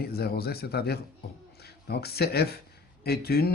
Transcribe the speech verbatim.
zéro z, c'est-à-dire O. Donc C F est une